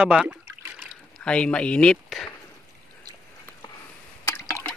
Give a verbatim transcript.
taba ay mainit.